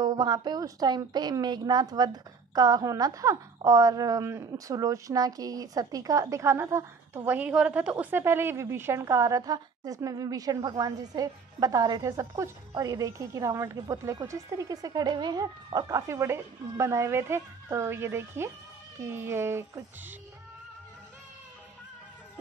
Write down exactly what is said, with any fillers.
तो वहाँ पे उस टाइम पे मेघनाद वध का होना था और सुलोचना की सती का दिखाना था, तो वही हो रहा था। तो उससे पहले ये विभीषण का आ रहा था जिसमें विभीषण भगवान जी से बता रहे थे सब कुछ। और ये देखिए कि रावण के पुतले कुछ इस तरीके से खड़े हुए हैं और काफ़ी बड़े बनाए हुए थे। तो ये देखिए कि ये कुछ